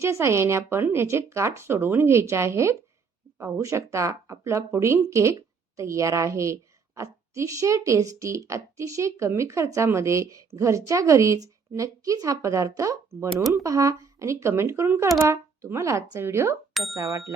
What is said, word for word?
च्या साहाय्याने आपण याचे काठ सोडवून घ्यायचे आहेत. पाहू शकता आपला पुडिंग केक तयार आहे. अतिशय टेस्टी, अतिशय कमी खर्चामध्ये घरच्या घरीच नक्कीच हा पदार्थ बनवून पहा आणि कमेंट करून कळवा तुम्हाला आजचा व्हिडिओ कसा वाटला.